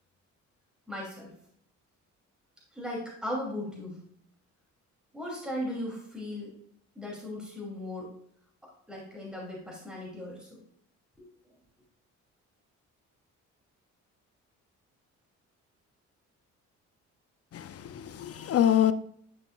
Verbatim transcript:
Myself. Like, how about you? What style do you feel that suits you more, uh, like in the way personality also? Uh,